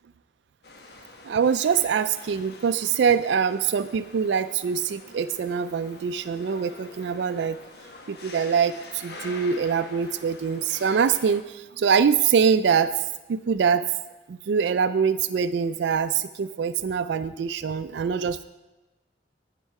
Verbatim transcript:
I was just asking because you said um, some people like to seek external validation when we're talking about like people that like to do elaborate weddings. So I'm asking, so are you saying that people that do elaborate weddings are seeking for external validation and not just